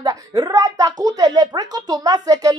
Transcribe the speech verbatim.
Ratakute lepreko to maseke